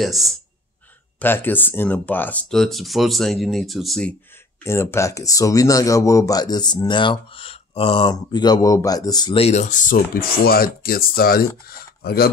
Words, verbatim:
Yes, packets in a box. That's the first thing you need to see in a packet. So we're not gonna worry about this now. Um, we gotta worry about this later. So before I get started, I got